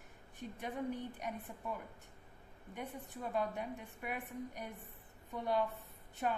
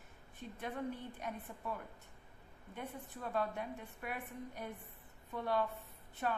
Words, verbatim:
She doesn't need any support. This is true about them. This person is full of charm.